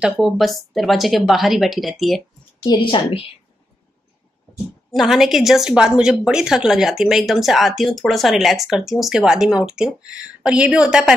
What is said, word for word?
तक वो बस दरवाजे के बाहर ही बैठी रहती है। ये जी शानवी। नहाने के जस्ट बाद मुझे बड़ी थक लग जाती है, मैं एकदम से आती हूँ, थोड़ा सा रिलैक्स करती हूँ, उसके बाद ही मैं उठती हूँ। और ये भी होता है